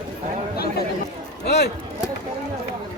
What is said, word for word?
এই